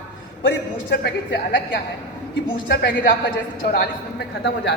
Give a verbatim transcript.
पर ये booster package से अलग क्या है कि बूस्टर पैकेज आपका जैसे चौवालीस मिनट में खत्म हो जाता है।